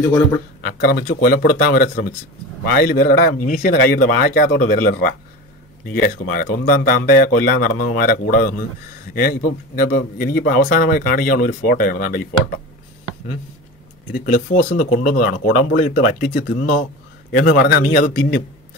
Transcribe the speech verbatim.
ആക്രമിച്ചു കൊലപ്പെടുത്താൻ വരെ ശ്രമിച്ചു. വായിൽ വിരലടാ മീശിന്ന് കൈയെടുത്ത് വായിക്കാത്തോട്ട് വിരലിടറാ നികേഷ് കുമാരെ. സ്വന്തം തന്തയെ കൊല്ലാൻ നടന്നവന്മാരെ കൂടെ നിന്ന് ഏഹ് ഇപ്പം ഇപ്പം എനിക്കിപ്പോൾ അവസാനമായി കാണിക്കാനുള്ള ഒരു ഫോട്ടോയാണ്. അതാണ്ട് ഈ ഫോട്ടോ. ഇത് ക്ലിഫ് ഹൗസിൽ നിന്ന് കൊണ്ടുവന്നതാണ്. കുടംപുളി ഇട്ട് വറ്റിച്ച് തിന്നോ എന്ന് പറഞ്ഞാൽ നീ അത് തിന്നും.